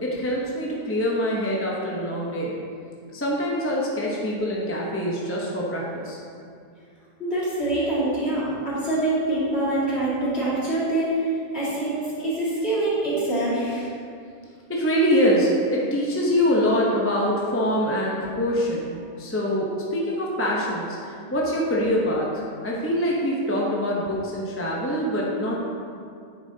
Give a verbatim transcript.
It helps me to clear my head after a long day. Sometimes I'll sketch people in cafes just for practice. That's a great idea. Observing people and trying to capture their essence is a skill in itself. It really is. It teaches you a lot about form and proportion. So, speaking of passions, what's your career path? I feel like we've talked about books and travel, but not